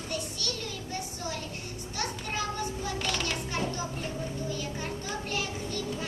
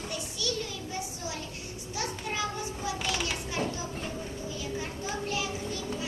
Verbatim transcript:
Сіллю і без солі. Сто страв господиня з картоплі готує. Картопля як хліб